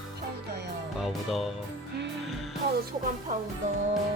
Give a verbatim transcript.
파우더요. 파우더. 파우더, 소감 파우더.